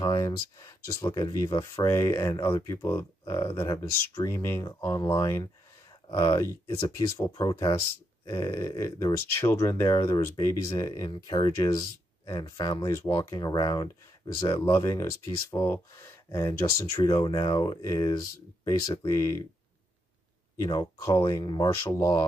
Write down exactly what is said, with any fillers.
times. Just look at Viva Frei and other people uh, that have been streaming online. Uh, it's a peaceful protest. It, it, there was children there. There was babies in, in carriages and families walking around. It was uh, loving. It was peaceful. And Justin Trudeau now is basically, you know, calling martial law